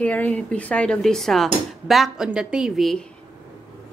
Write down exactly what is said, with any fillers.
Here beside of this uh, back on the T V,